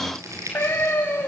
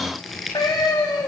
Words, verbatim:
(no speech)